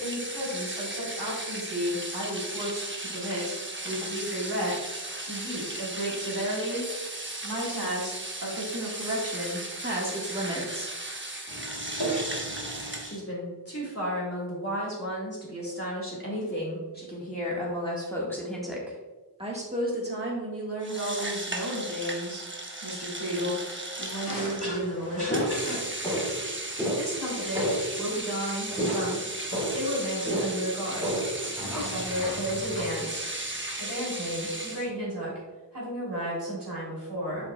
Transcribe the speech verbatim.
In the presence of such obstinacy, I was forced to permit, with deep regret, the use of great severities. My task of paternal correction has its limits. She's been too far among the wise ones to be astonished at anything she can hear among us folks in Hintock. I suppose the time when you learned all those known things, Mister Treadle, is when you were in the militia. This company will be gone and drunk. They were mentioned under the guard. Under there's a dance. A band came from Great Hintock, having arrived some time before.